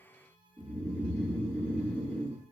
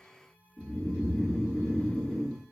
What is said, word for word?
(no speech)